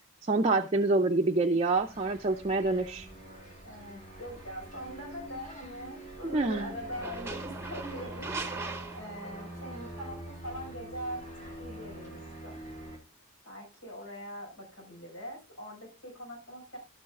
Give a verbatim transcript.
Son tatilimiz olur gibi geliyor. Sonra çalışmaya dönüş. Evet, yok ya son deme de hani Hmm. arada hani kesin eee Teknofest'e falan gece iyi diye duymuştum. Belki oraya bakabiliriz. Oradaki konaklama fiyatı